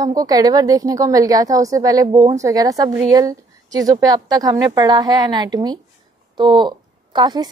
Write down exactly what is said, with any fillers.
हमको कैडेवर देखने को मिल गया था, उससे पहले बोन्स वगैरह सब रियल चीज़ों पे अब तक हमने पढ़ा है एनाटॉमी, तो काफ़ी